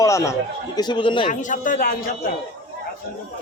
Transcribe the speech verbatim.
পড়া না কিছু বুঝেন নাই?